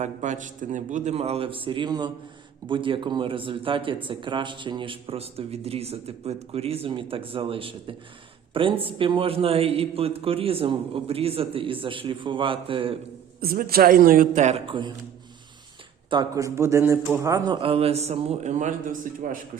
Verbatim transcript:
Так бачити не будемо, але все рівно в будь-якому результаті це краще, ніж просто відрізати плиткорізом і так залишити. В принципі, можна і плиткорізом обрізати і зашліфувати звичайною теркою. Також буде непогано, але саму емаль досить важко